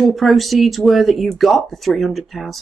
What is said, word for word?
proceeds were that you got the three hundred thousand.